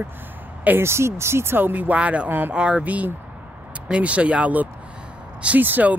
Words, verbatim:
And she she told me why the um R V. Let me show y'all. Look, she showed